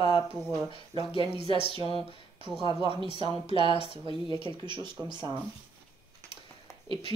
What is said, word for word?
pour euh, l'organisation, pour avoir mis ça en place. Vous voyez, il y a quelque chose comme ça. Hein. Et puis,